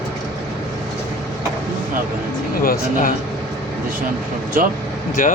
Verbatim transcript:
Organizing. It was, and uh, addition from job. Job.